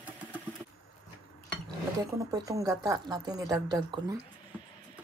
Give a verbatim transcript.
Lagay ko na po itong gata natin, idagdag ko na.